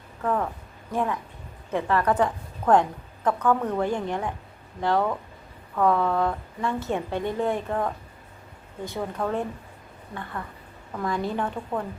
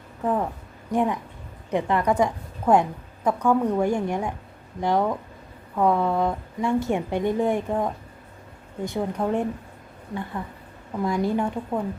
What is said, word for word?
ก็เนี่ยแหละเดี๋ยวตาก็จะแขวนกับข้อมือไว้อย่างเงี้ยแหละแล้วพอนั่งเขียนไปเรื่อยๆก็จะชวนเขาเล่นนะคะประมาณนี้เนาะทุกคน